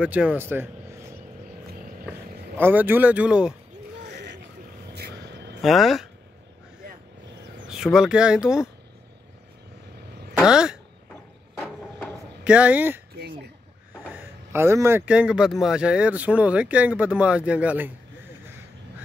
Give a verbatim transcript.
बच्चे वास्ते अब झूले झूलो हैं शुभल क्या आई तू हैं क्या आई अरे मैं किंग बदमाश है यार सुनो से किंग बदमाश दी गल